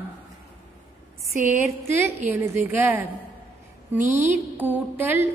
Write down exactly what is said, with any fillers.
சேர்த்து எழுதுக. நீர் கூட்டல்